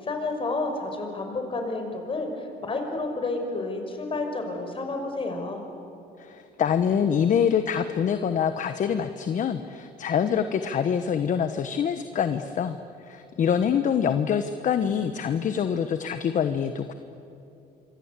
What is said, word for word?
일상에서 자주 반복하는 행동을 마이크로 브레이크의 출발점으로 삼아보세요. 나는 이메일을 다 보내거나 과제를 마치면 자연스럽게 자리에서 일어나서 쉬는 습관이 있어. 이런 행동 연결 습관이 장기적으로도 자기 관리에 도